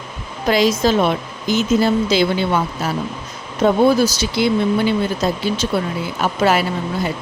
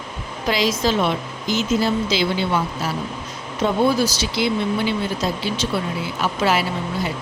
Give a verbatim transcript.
Praise the lord. ఈ దినం దేవుని వాగ్దానం. ప్రభువు దృష్టికి మిమ్ముని మీరు తగ్గించుకొనుడి, అప్పుడు ఆయన మిమ్మల్ని